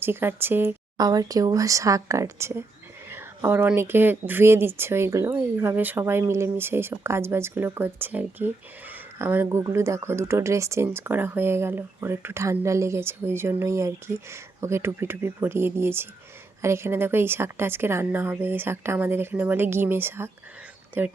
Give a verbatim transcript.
সবজি কাটছে, আবার কেউ বা শাক কাটছে, আবার অনেকে ধুয়ে দিচ্ছে ওইগুলো। এইভাবে সবাই মিলেমিশে এইসব কাজ বাজগুলো করছে আর কি। আমার গুগলু দেখো দুটো ড্রেস চেঞ্জ করা হয়ে গেল, ওর একটু ঠান্ডা লেগেছে ওই জন্যই আর কি ওকে টুপি টুপি পরিয়ে দিয়েছি। আর এখানে দেখো এই শাকটা আজকে রান্না হবে। এই শাকটা আমাদের এখানে বলে গিমে শাক। তো